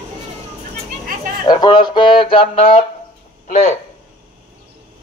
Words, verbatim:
এরপর আসবে জান্নাত প্লে।